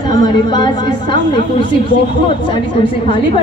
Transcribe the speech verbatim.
हमारे पास इस सामने कुर्सी बहुत सारी कुर्सी खाली पड़ी